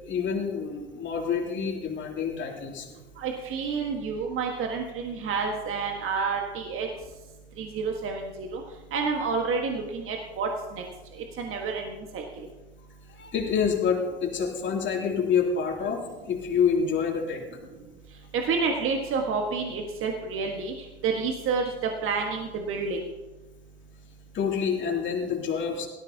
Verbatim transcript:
even moderately demanding titles. I feel you. My current ring has an R T X thirty seventy, and I'm already looking at what's next. It's a never ending cycle. It is, but it's a fun cycle to be a part of if you enjoy the tech. Definitely, it's a hobby in itself, really. The research, the planning, the building. Totally, and then the joy of